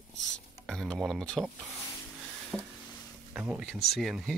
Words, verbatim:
and then the one on the top. And what we can see in here